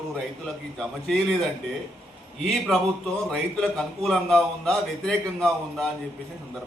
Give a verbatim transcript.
రైతులకి జమ చేయలేదంటే ఈ ప్రభుత్వం రైతులకు అనుకూలంగా ఉందా వ్యతిరేకంగా ఉందా అని చెప్పేసి సందర్భం